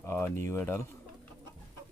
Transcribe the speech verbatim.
uh, new adult.